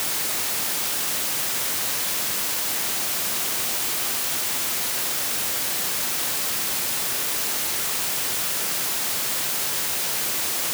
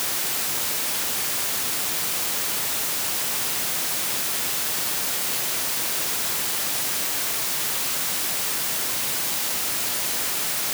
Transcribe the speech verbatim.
(no speech)